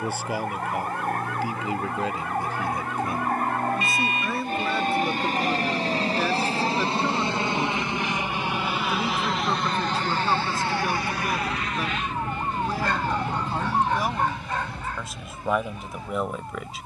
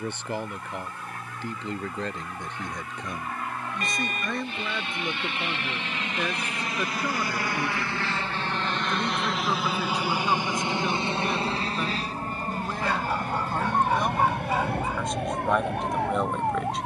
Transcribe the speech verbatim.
Raskolnikov, deeply regretting that he had come. You see, I am glad to look upon her as a daughter, even. Dmitri Prokofitch will help us to go together, but where are you going? Karsky's right under the railway bridge.